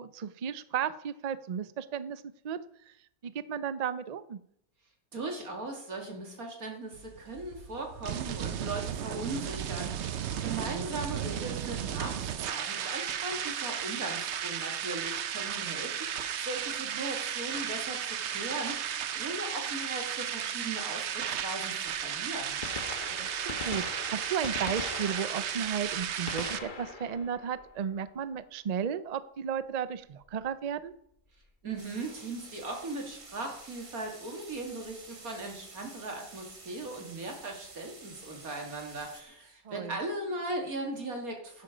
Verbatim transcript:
zu viel Sprachvielfalt zu Missverständnissen führt. Wie geht man dann damit um? Durchaus, solche Missverständnisse können vorkommen und Leute verunsichern. Gemeinsame Regeln für Nachfragen und ein freundlicher Umgangston natürlich können helfen, solche Situationen besser zu klären, ohne Offenheit für verschiedene Ausdrucksweisen zu verlieren. Gut. Hast du ein Beispiel, wo Offenheit im Team wirklich etwas verändert hat? Ähm, merkt man me- schnell, ob die Leute dadurch lockerer werden? Mhm. Teams, die offen mit Sprachvielfalt umgehen, berichten von entspannterer Atmosphäre und mehr Verständnis untereinander. Wenn Toll. alle mal ihren Dialekt